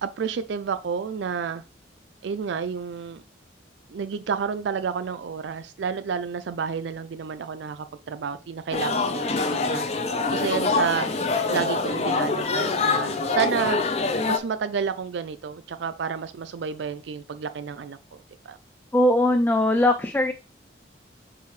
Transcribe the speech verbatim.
appreciative ako na, ayun nga, yung nagkakaroon talaga ako ng oras, lalo't lalo na sa bahay na lang din naman ako nakakapagtrabaho, 'di na kailangan ko isa yan sa lagi kong dinadasal. Sana mas matagal akong ganito, tsaka para mas masubaybayan ko yung paglaki ng anak ko, 'di ba? Oo 'no, luxury